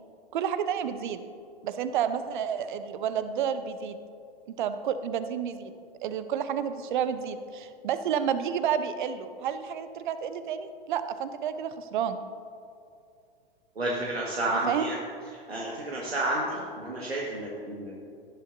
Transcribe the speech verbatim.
كل حاجة تانية بتزيد. بس انت مثلا ال- ولا الدولار بيزيد، انت كل البنزين بيزيد، ال- كل حاجة انت بتشتريها بتزيد. بس لما بيجي بقى بيقلوا، هل الحاجة دي بترجع تقل تاني؟ لا، فانت كده كده خسران. والله الفكره نفسها انت عندي، فاهم؟ انا الفكره نفسها عندي ان انا شايف ان